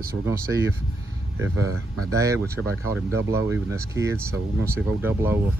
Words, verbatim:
So we're gonna see if if uh, my dad, which everybody called him Double O, even us kids, so we're gonna see if old Double O will